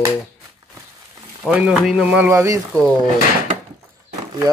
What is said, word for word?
Hoy nos vino malvavisco.